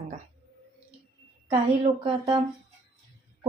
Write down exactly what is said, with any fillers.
सांगा. काही लोक आता